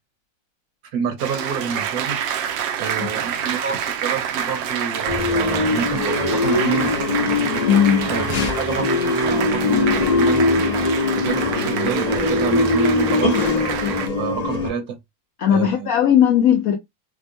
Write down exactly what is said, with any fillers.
في المرتبة الأولى بالنسبة لي آآ متوسط درجتي برضه ممكن تعتبر مجموع، دي حاجة برضه كذلك التخطيط زي ما قُلت لها لازم يعني رقم تلاتة أنا باحب آآ أوي مندي البر